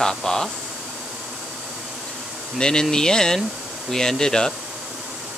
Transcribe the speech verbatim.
top off. And then in the end, we ended up